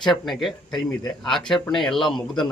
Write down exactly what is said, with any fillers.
ಆಕ್ಷೇಪಣೆಗೆ time ಇದೆ. ಆಕ್ಷೇಪಣೆ ಎಲ್ಲ ಮುಗಿದ